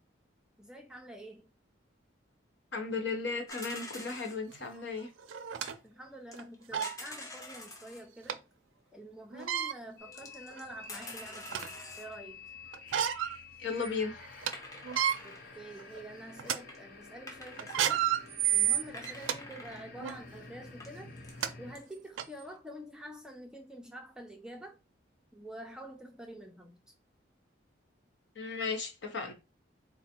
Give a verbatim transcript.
ازيك عاملة ايه؟ الحمد لله تمام، كله حلو. انت عامله ايه؟ الحمد لله. انا كنت قاعدة فاضية من شوية وكده. المهم فكرت ان انا العب معاكي لعبة حلوة، ايه رأيك؟ يلا بينا. اوكي، هي انا هسألك هسألك شوية اسئلة. المهم الاسئلة دي بتبقى عبارة عن الغاز وكده، وهديكي اختيارات لو انت حاسة انك انت مش عارفة الإجابة، وحاولي تختاري منها. ماشي اتفقنا.